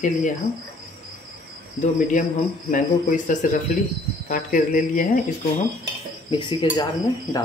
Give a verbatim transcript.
के लिए हम दो मीडियम हम मैंगो को इस तरह से रफली काट के ले लिए हैं। इसको हम मिक्सी के जार में डाल